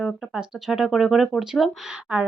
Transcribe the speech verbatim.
একটা পাঁচটা ছয়টা করে করে করছিলাম আর